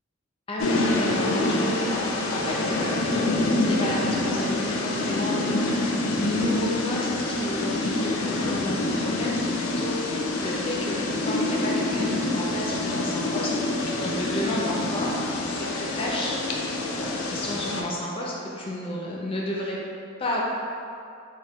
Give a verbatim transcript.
Everything is actually perfect. Even the small university recruitment process to le fait que quand il y a pas quelqu'un qui te remplace sur ton ancien poste, on te demande encore certaines tâches, heu, qui sont sur ton ancien poste que tu n'aur ne devrais pas